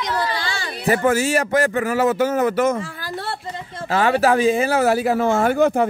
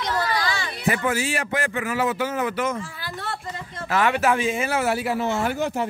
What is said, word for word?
Se podía, pues, pero no la votó, no la votó. Ajá, no, pero es que... Ah, está bien, la Odalis ganó algo, está bien.